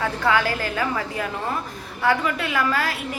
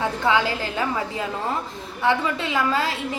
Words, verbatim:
அது காலையில இல்ல மதியானம். அது மட்டும் இல்லாம